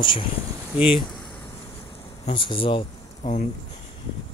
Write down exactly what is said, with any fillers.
И он сказал, он